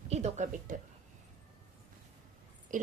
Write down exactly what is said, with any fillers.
ఇదొక బిట్.